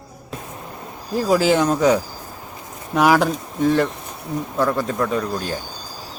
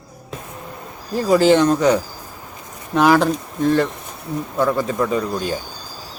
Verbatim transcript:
ഈ കൊടിയെ നമുക്ക് നാടൻ വർഗത്തിൽപ്പെട്ട ഒരു കൊടിയാണ്.